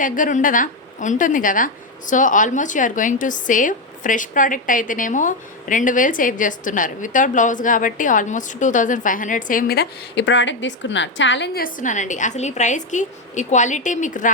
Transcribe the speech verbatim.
దగ్గర ఉండదా? ఉంటుంది కదా. So almost you are going to save. Fresh product అయితేనేమో రెండు వేలు సేవ్ చేస్తున్నారు, వితౌట్ బ్లౌజ్ కాబట్టి almost two thousand five hundred save మీద ఈ ప్రోడక్ట్ తీసుకున్నారు. ఛాలెంజ్ చేస్తున్నానండి, అసలు ఈ ప్రైస్కి ఈ క్వాలిటీ మీకు రా